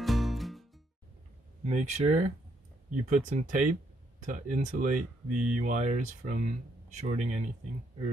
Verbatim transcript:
Make sure you put some tape to insulate the wires from shorting anything or